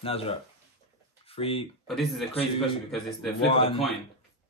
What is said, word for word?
Nazra. Three. But this is a crazy two, question because it's the flip one. Of the coin.